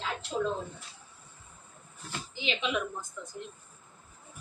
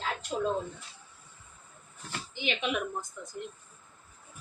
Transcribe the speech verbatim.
આ છોલો એ કલર મસ્ત છે.